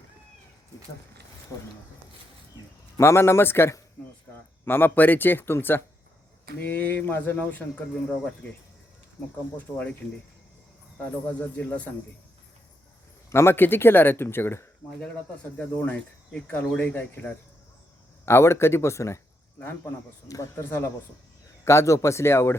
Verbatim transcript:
मामा नमस्कार. नमस्कार मामा. परिचय तुमचा? मी माझं नाव शंकर भीमराव घाटगे, मुक्काम पोस्ट वाडेखिंडी, तालुका जत, जिल्हा सांगली. मामा किती खिलार आहेत तुमच्याकडे? माझ्याकडे आता सध्या दोन आहेत, एक कालवडे, एक आहे खिलार. आवड कधीपासून आहे? लहानपणापासून, बहात्तर सालापासून. का जोपासली आवड?